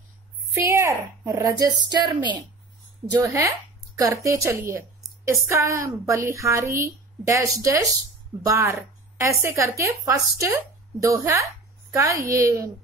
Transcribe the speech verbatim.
Fair register में जो है करते चलिए। इसका बलिहारी डैश डैश बार ऐसे करके फर्स्ट दोहा का ये